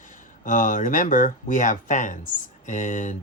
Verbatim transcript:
Uh, remember, we have fans, and